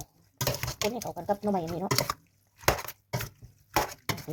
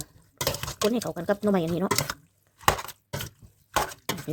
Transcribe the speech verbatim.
คนให้เข้ากันกับหน่อไม้อันนี้เนาะ